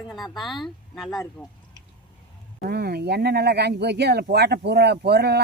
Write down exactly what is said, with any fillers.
தான் நல்லா இருக்கும். எண்ணெய் நல்லா காஞ்சி போச்சு. அதில் போட்ட பொருள் பொருள்